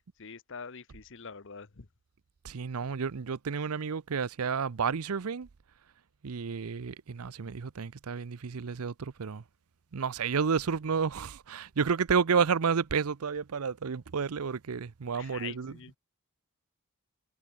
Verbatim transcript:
Sí, está difícil, la verdad. Sí, no, yo, yo tenía un amigo que hacía body surfing y, y no, sí me dijo también que estaba bien difícil ese otro, pero no sé, yo de surf no, yo creo que tengo que bajar más de peso todavía para también poderle porque me voy a morir. Ay, sí.